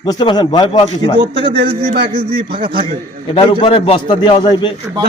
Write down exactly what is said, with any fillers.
বুঝতে পারছেন? ভয় পাওয়া কিছু না। ওর থেকে দেড় কেজি বা এক কেজি ফাঁকা থাকে, এটার উপরে বস্তা দেওয়া যাইবে।